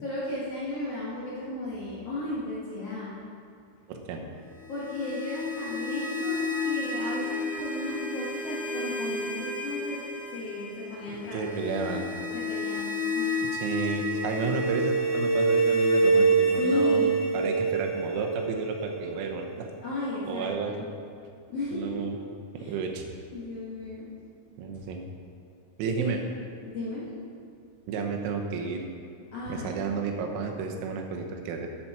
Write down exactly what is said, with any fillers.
Solo que ese anime me da un poquito como de, ay, de ansiedad. ¿Por qué? Porque ellos eran tan lentos que a veces por unas cositas, bueno, cuando les gusta mucho, se, se ponían Se bravos, peleaban. se peleaban, Sí, a mí me da una pereza cuando pasa ese anime romántico. sí. No, Sí, ahora hay que esperar como dos capítulos para que vuelvan ay, o algo así. exacto. No, uch. Dios mío. Bueno, sí. Oye, Jimé, Sí, dime. ya me tengo que ir. Me está Ah, llamando mi papá, entonces tengo unas cositas que hacer.